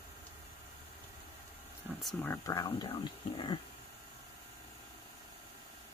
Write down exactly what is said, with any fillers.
Add some more brown down here.